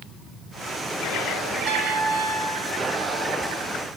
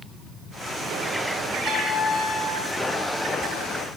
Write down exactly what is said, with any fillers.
(no speech)